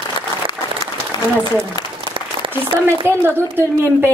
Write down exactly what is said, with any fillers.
Buonasera. Ci sto mettendo tutto il mio impegno.